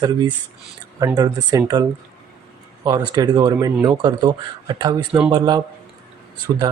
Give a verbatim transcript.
Service under the central और state government no करतो. अठ्ठावीस नंबरला सुद्धा